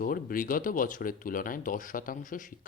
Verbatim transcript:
তোর বিগত বছরের তুলনায় দশ শতাংশ শিক্ষা